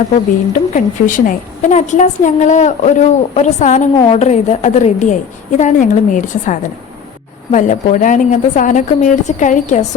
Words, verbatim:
അപ്പോൾ വീണ്ടും കൺഫ്യൂഷനായി. പിന്നെ അറ്റ് ലാസ്റ്റ് ഞങ്ങൾ ഒരു ഒരു സാധനം ഓർഡർ ചെയ്ത് അത് റെഡിയായി. ഇതാണ് ഞങ്ങൾ മേടിച്ച സാധനം. വല്ലപ്പോഴാണ് ഇങ്ങനത്തെ സാധനമൊക്കെ മേടിച്ച് കഴിക്കുക.